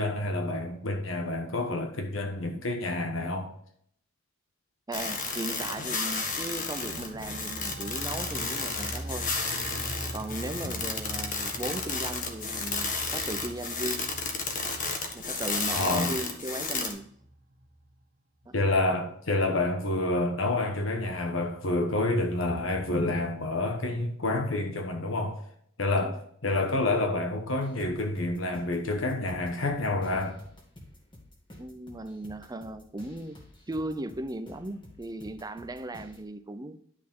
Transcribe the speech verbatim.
hay là bạn bên nhà bạn có, gọi là, kinh doanh những cái nhà hàng này hông? À, hiện tại thì cái công việc mình làm thì mình chỉ nấu từ những mặt hàng đó thôi. Còn nếu mà về, à, vốn kinh doanh thì mình có tự kinh doanh riêng, mình có tự mở Ờ. riêng cái quán cho mình. Đó. Vậy là vậy là bạn vừa nấu ăn cho các nhà hàng và vừa có ý định là à, vừa làm mở cái quán riêng cho mình, đúng hông? Vậy là vậy là có lẽ là bạn cũng có nhiều kinh nghiệm làm việc cho các nhà hàng khác nhau rồi ha? Ừm, mình, ờ, cũng chưa nhiều kinh nghiệm lắm, thì hiện tại mình đang làm thì cũng